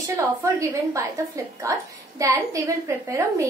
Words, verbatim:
offer given by the Flipkart, then they will prepare a mail